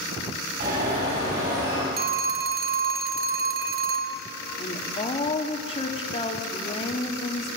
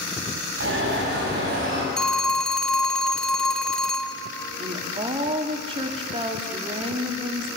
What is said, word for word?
And all the church bells rang against